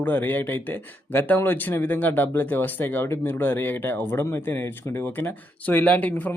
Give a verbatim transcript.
కూడా రియాక్ట్ అయితే గతంలో ఇచ్చిన విధంగా డబ్బులు అయితే వస్తాయి కాబట్టి మీరు కూడా రియాక్ట్ అవ్వడం అయితే నేర్చుకోండి. ఓకేనా? సో ఇలాంటి ఇన్ఫర్మేషన్